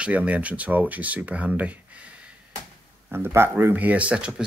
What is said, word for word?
actually on the entrance hall, which is super handy. And the back room here set up as